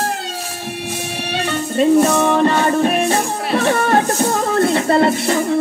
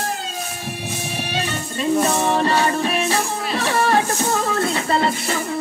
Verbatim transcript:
రెండో నాడు రెండో నాటు పోలీస లక్ష్యం